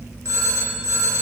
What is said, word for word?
(no speech)